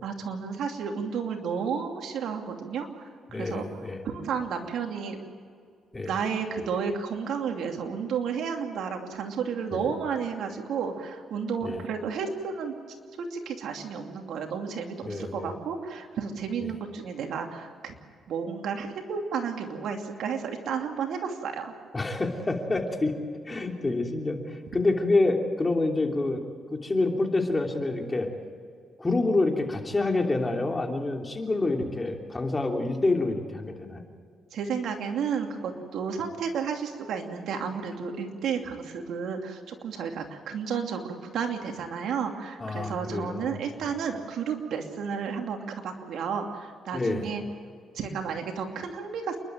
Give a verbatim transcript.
아 저는 사실 운동을 너무 싫어하거든요. 그래서 네 네. 항상 남편이 네. 나의 그 "너의 그 건강을 위해서 운동을 해야 한다."라고 잔소리를 너무 네. 많이 해 가지고 운동을 네. 그래도 헬스는 지 솔직히 자신이 없는 거예요. 너무 재미도 없을 것 네네. 같고 그래서 재미있는 것 네. 중에 '내가 그 뭔가를 해 볼 만한 게 뭐가 있을까?' 해서 일단 한번 해 봤어요. 되게 되게 신기한 근데 그게 그러면 인제 그 그 취미로 폴댄스를 하시면 이렇게 그룹으로 이렇게 같이 하게 되나요? 아니면 싱글로 이렇게 강사하고 일 대 일 로 이렇게 하게 되나요? 제 생각에는 그것도 선택을 하실 수가 있는데 아무래도 일 대 일 강습은 쪼끔 저희가 금전적으로 부담이 되잖아요. 아 그래서 저는 그래요? 일단은 그룹 레슨을 한번 가 봤고요. 네. 나중에 제가 만약에 더 큰 흥미가